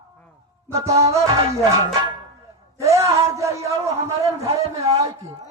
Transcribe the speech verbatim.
बतावा भैया ए हर जाइयो हमारे घरे में आए के